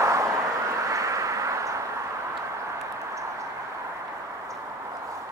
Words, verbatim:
(no speech)